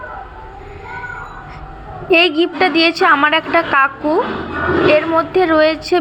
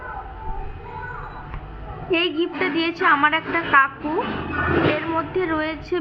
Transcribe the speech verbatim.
এই গিফটটা দিয়েছে আমার একটা কাকু। এর মধ্যে রয়েছে